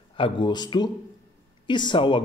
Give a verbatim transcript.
agosto e sal